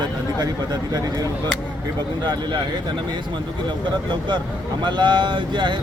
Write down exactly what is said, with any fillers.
अधिकारी पदाधिकारी जे लोक हे बघून राहिलेले आहे त्यांना मी हेच म्हणतो की लवकरात लवकर आम्हाला जे आहे